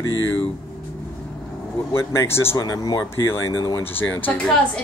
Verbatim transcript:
What do you? What makes this one more appealing than the ones you see on T V? Because